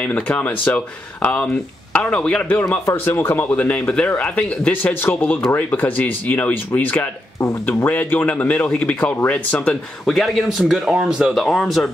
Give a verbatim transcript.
in the comments. So, um... I don't know. We got to build him up first, then we'll come up with a name. But there, I think this head sculpt will look great because he's, you know, he's he's got the red going down the middle. He could be called Red something. We got to get him some good arms though. The arms are